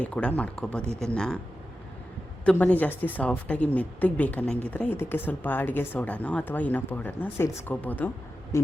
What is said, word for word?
ಕೂಡ ಮಾಡ್ಕೋಬೋದು. ಇದನ್ನು ತುಂಬಾ ಜಾಸ್ತಿ ಸಾಫ್ಟಾಗಿ ಮೆತ್ತಗೆ ಬೇಕನ್ನಂಗಿದ್ರೆ ಇದಕ್ಕೆ ಸ್ವಲ್ಪ ಅಡುಗೆ ಸೋಡಾನೋ ಅಥವಾ ಇನ್ನೋ ಪೌಡರ್ನ ಸೇರಿಸ್ಕೋಬೋದು.